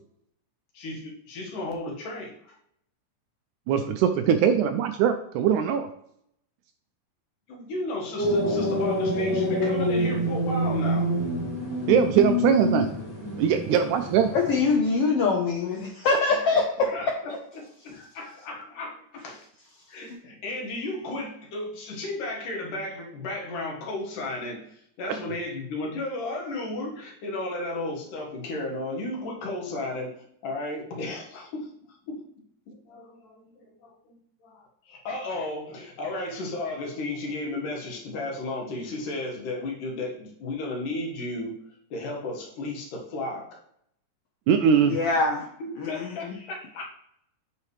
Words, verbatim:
She's she's gonna hold a train. Was the Sister Kincaid gonna watch her? Because we don't know her. You know, Sister Sister Augustine, she's been coming in here for a while now. Yeah, but she don't say anything. You got, you got to watch that. I see you. You know me. Angie, you quit. Uh, she back here in the back background co-signing. That's what Angie's doing. Tell her I knew her and all of that old stuff and carrying on. You quit co-signing, all right? Uh-oh. All right, Sister Augustine, she gave me a message to pass along to you. She says that, we, that we're going to need you to help us fleece the flock. Mm-mm. Yeah. Mm-hmm.